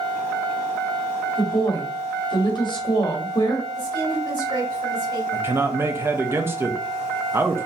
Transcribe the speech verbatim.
The boy, the little squaw, where? The skin had been scraped from his face. I cannot make head against it. Out.